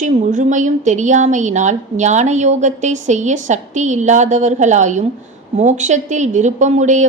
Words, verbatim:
முழுமையும் தெரியாமையினால் ஞான யோகத்தை செய்ய சக்தி இல்லாதவர்களாயும் மோட்சத்தில் விருப்பமுடைய